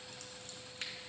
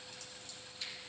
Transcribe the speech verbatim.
(no speech)